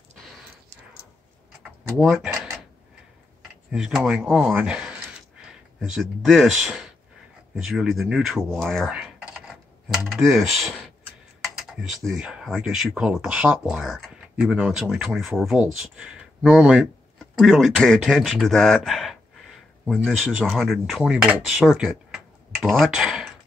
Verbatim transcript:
what is going on is that this is really the neutral wire, and this is the, I guess you call it the hot wire, even though it's only twenty-four volts. Normally, we only pay attention to that when this is a one hundred twenty volt circuit, but